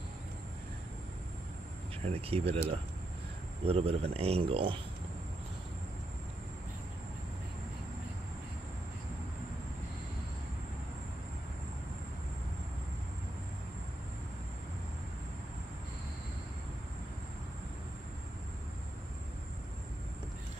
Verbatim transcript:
Trying to keep it at a little bit of an angle.